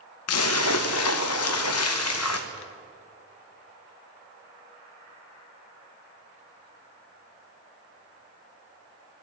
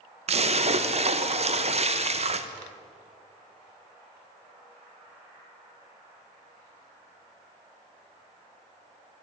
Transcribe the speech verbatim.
(no speech)